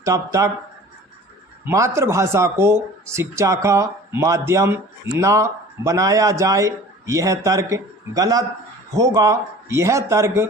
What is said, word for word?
तब तक मातृभाषा को शिक्षा का माध्यम न बनाया जाए, यह तर्क गलत होगा। यह तर्क